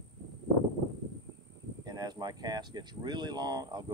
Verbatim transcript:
And as my cast gets really long, I'll go